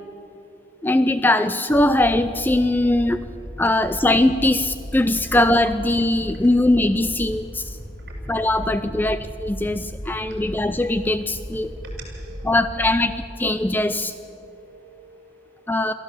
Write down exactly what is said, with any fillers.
and it also helps in uh, scientists to discover the new medicines for a particular diseases, and it also detects the uh, climatic changes. Uh,